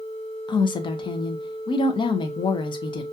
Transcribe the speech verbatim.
Oh, said D'Artagnan, we don't now make war as we did